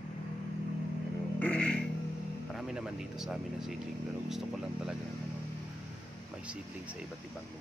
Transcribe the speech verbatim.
Pero marami naman dito sa amin na seedling, pero gusto ko lang talaga ano, may seedling sa iba't ibang